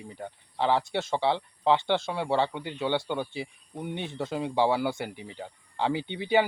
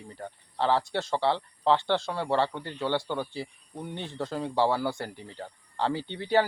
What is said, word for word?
Centimetre. আর আজকে সকাল পাঁচটার সময় বরাক নদীর জলস্তর হচ্ছে উনিশ দশমিক বাউান্ন সেন্টিমিটার। আমি টিভিটিয়ান